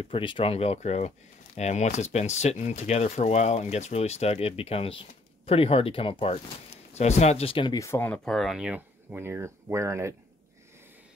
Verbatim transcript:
pretty strong Velcro, and once it's been sitting together for a while and gets really stuck, it becomes pretty hard to come apart. So it's not just going to be falling apart on you when you're wearing it.